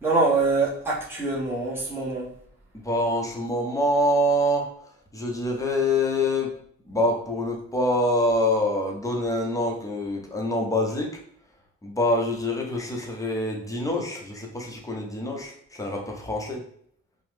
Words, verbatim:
Non, non, euh, actuellement, en ce moment. Bah, en ce moment, je dirais, bah, pour ne pas donner un nom, que- un nom basique, bah, je dirais que ce serait Dinos. Je sais pas si tu connais Dinos, c'est un rappeur français.